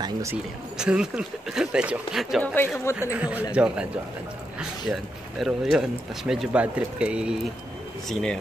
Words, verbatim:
Yung sino yun. joke, joke. Ano mo talaga wala. Joke lang, joke lang. Yun. Pero yun, tas medyo bad trip kay sino yun.